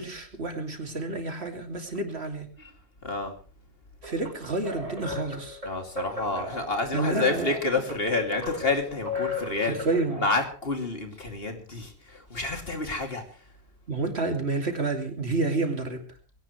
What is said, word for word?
واحنا مش مستنيين اي حاجه بس نبني عليه. اه فليك غير الدنيا خالص. اه الصراحه عايزين واحد زي فليك كده في الريال. يعني انت تخيل انت هيكون في الريال معاك كل الامكانيات دي ومش عارف تعمل حاجه. ما هو انت ما هي الفكره بقى دي, دي هي هي مدرب